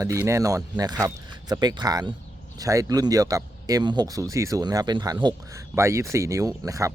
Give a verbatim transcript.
ดีแน่นอนนะครับสเปคผานใช้รุ่นเดียวกับ เอ็ม หกศูนย์สี่ศูนย์ นะครับเป็นผานหกใบยี่สิบสี่นิ้วนะครับ